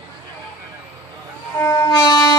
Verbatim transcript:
(no speech)